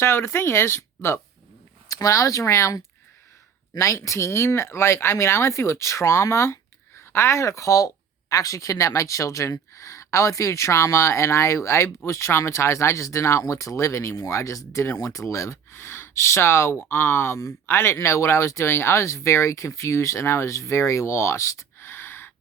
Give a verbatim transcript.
So the thing is, look, when I was around nineteen, like, I mean, I went through a trauma. I had a cult actually kidnap my children. I went through trauma, and I, I was traumatized, and I just did not want to live anymore. I just didn't want to live. So, um, I didn't know what I was doing. I was very confused, and I was very lost.